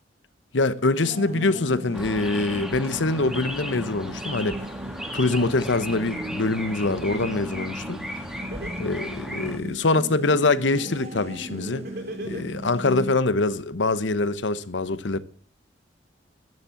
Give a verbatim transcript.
Ya öncesinde biliyorsun zaten eee, ben liseden de o bölümden mezun olmuştum. Hani turizm otel tarzında bir bölümümüz vardı. Oradan mezun olmuştum. Eee, sonrasında biraz daha geliştirdik tabii işimizi. Eee, Ankara'da falan da biraz bazı yerlerde çalıştım. Bazı otellerde